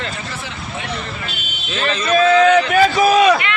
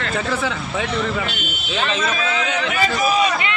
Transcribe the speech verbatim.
Chakra sir